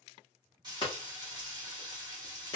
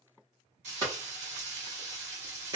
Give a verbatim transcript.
(no speech)